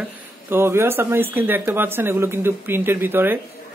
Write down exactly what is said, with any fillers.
তো ভিউয়ার্স আপনারা স্ক্রিন দেখতে পাচ্ছেন এগুলো কিন্তু প্রিন্টের ভিতরে